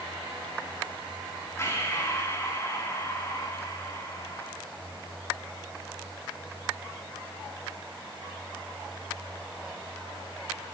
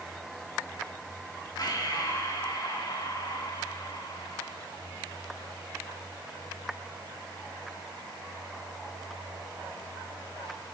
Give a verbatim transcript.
(no speech)